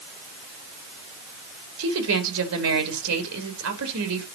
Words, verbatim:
Chief advantage of the married estate is its opportunity